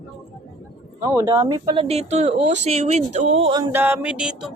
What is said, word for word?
Oh, dami pala dito. Oh, seaweed. Oh, ang dami dito.